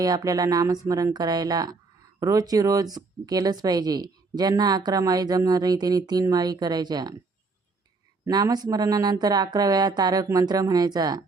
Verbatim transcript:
आपल्याला नामस्मरण करायला रोजची रोज केलंच पाहिजे. ज्यांना अकरा माळी जमणार नाही त्यांनी तीन माळी करायच्या. नामस्मरणानंतर अकरा वेळा तारक मंत्र म्हणायचा.